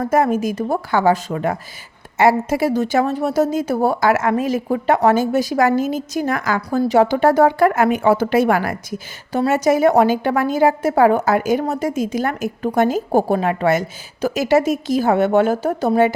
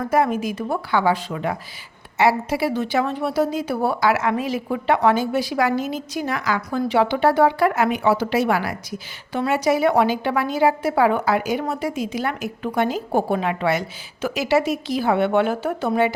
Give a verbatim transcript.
মধ্যে আমি দিয়ে দেবো খাবার সোডা, এক থেকে দু চামচ মতন দিয়ে দেবো। আর আমি লিকুইডটা অনেক বেশি বানিয়ে নিচ্ছি না, এখন যতটা দরকার আমি অতটাই বানাচ্ছি। তোমরা চাইলে অনেকটা বানিয়ে রাখতে পারো। আর এর মধ্যে দিয়ে দিলাম একটুখানি কোকোনাট অয়েল। তো এটা দিয়ে কী হবে বলো তো, তোমরা